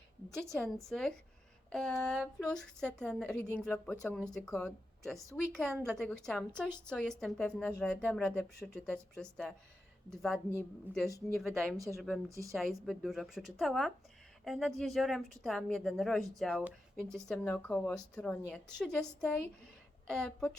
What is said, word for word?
dziecięcych, plus chcę ten reading vlog pociągnąć tylko przez weekend, dlatego chciałam coś, co jestem pewna, że dam radę przeczytać przez te dwa dni, gdyż nie wydaje mi się, żebym dzisiaj zbyt dużo przeczytała. Nad jeziorem przeczytałam jeden rozdział, więc jestem na około stronie trzydziestej. Po